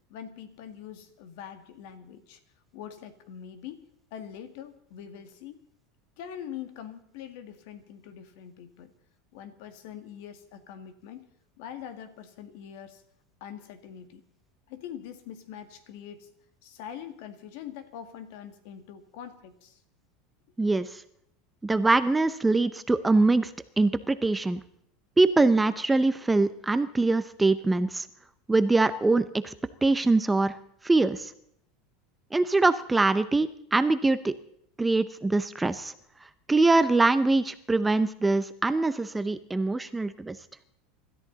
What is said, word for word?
when people use vague language. Words like maybe, a later, we will see can mean completely different thing to different people. One person hears a commitment while the other person hears uncertainty. I think this mismatch creates silent confusion that often turns into conflicts. Yes, the vagueness leads to a mixed interpretation. People naturally fill unclear statements with their own expectations or fears. Instead of clarity, ambiguity creates the stress. Clear language prevents this unnecessary emotional twist.